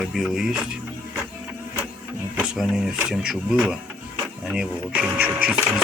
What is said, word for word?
Пробел есть. Но по сравнению с тем, что было, а не было вообще ничего, чистили